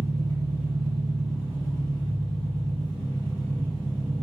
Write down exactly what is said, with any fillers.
(no speech)